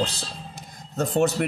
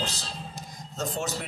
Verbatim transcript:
force. The force